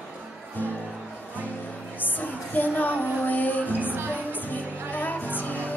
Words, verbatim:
Something always brings me back to you.